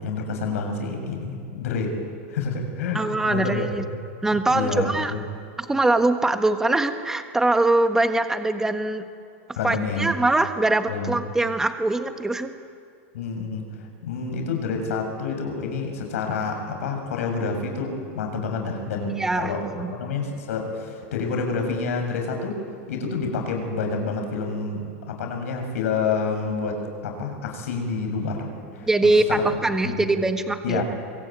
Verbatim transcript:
Yang berkesan banget sih ini, The Raid. Ah, The Raid. Nonton cuma Iya. aku malah lupa tuh karena terlalu banyak adegan fight-nya, Rame. malah gak dapet plot Hmm. yang aku inget gitu. Hmm, hmm, itu The Raid satu itu ini secara apa koreografi itu mantap banget dan, dan Iya. kalau apa namanya se- dari koreografinya The Raid satu itu tuh dipakai banyak banget film apa namanya film buat apa aksi di luar Jadi khusus apa patokan ya, jadi benchmark ya. gitu.